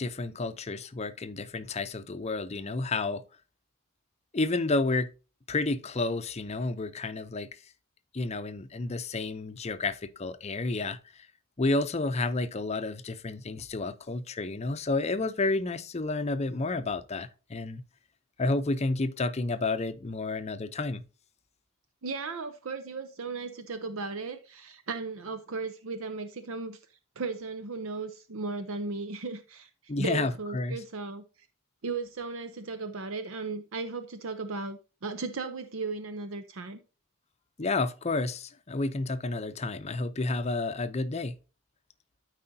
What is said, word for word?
different cultures work in different sides of the world. You know how even though we're pretty close, you know, we're kind of like, you know, in in the same geographical area, we also have like a lot of different things to our culture, you know. So it was very nice to learn a bit more about that, and I hope we can keep talking about it more another time. Yeah, of course, it was so nice to talk about it. And of course, with a Mexican person who knows more than me Yeah, their of culture. course. So it was so nice to talk about it. And I hope to talk about, uh, to talk with you in another time. Yeah, of course. We can talk another time. I hope you have a, a good day.